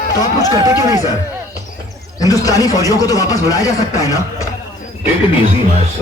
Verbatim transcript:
तो आप कुछ करते क्यों नहीं सर? हिंदुस्तानी फौजियों को तो वापस बुलाया जा सकता है ना? Take it easy man.